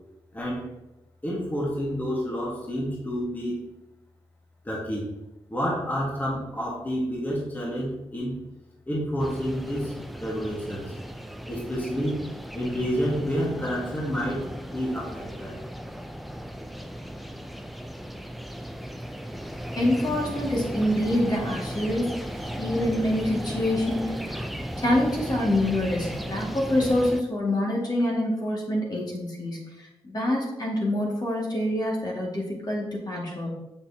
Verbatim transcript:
and enforcing those laws seems to be the key. What are some of the biggest challenges in enforcing these regulations, especially in regions where corruption might be a factor? Enforcement is indeed the Achilles heel in many situations. Challenges are numerous: lack of resources for monitoring and enforcement agencies, vast and remote forest areas that are difficult to patrol,